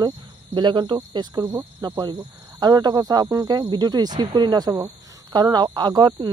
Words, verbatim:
Bell আইকনটো press কৰিব নাপাৰিব। আৰু এটা কথা, আপোনালোকে ভিডিঅ'টো স্কিপ কৰি নাচাব, কাৰণ আগত